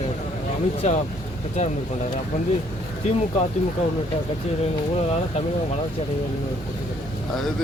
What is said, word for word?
அமித்ஷா பிரச்சாரம் மேற்கொண்டார். அப்போ வந்து திமுக அதிமுக உள்ளிட்ட கட்சிகளின் ஊழலால் தமிழகம் வளர்ச்சி அடைவதில்லை.